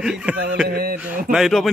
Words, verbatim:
নাই এইটো